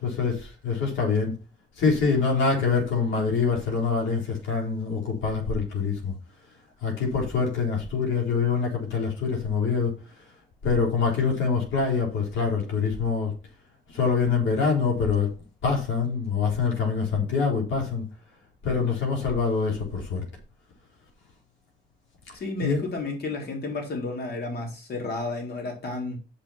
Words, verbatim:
Entonces, eso está bien. Sí, sí, no nada que ver con Madrid, Barcelona, Valencia, están ocupadas por el turismo. Aquí, por suerte, en Asturias, yo vivo en la capital de Asturias, en Oviedo, pero como aquí no tenemos playa, pues claro, el turismo solo viene en verano, pero pasan, o hacen el Camino de Santiago y pasan, pero nos hemos salvado de eso, por suerte. Sí, me dijo también que la gente en Barcelona era más cerrada y no era tan